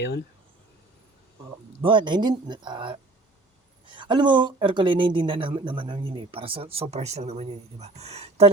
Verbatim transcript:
Yun? Oh, but hindi uh, alam mo, Ercole, naiintindihan naman naman yun eh. Para sa surprise lang naman yun, di ba?